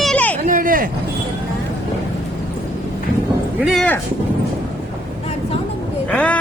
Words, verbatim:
இடி